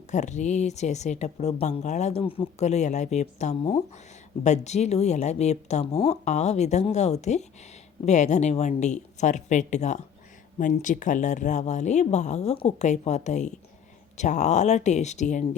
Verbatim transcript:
Curry చేసేటప్పుడు బంగాళాదుంప ముక్కలు ఎలా వేపుతామో, బజ్జీలు ఎలా వేపుతామో ఆ విధంగా అయితే వేగనివ్వండి. పర్ఫెక్ట్గా మంచి కలర్ రావాలి, బాగా కుక్ అయిపోతాయి. చాలా టేస్టీ అండి.